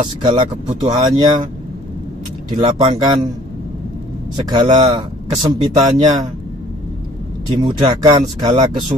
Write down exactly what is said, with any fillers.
segala kebutuhannya dilapangkan, segala kesempitannya dimudahkan, segala kesulitan